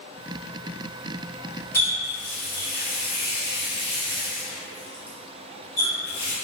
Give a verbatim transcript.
(no speech)